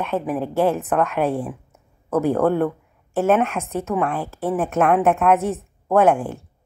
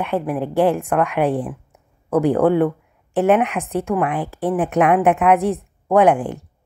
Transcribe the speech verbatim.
واحد من رجال صلاح ريان وبيقول له اللي انا حسيته معاك انك لا عندك عزيز ولا غالي،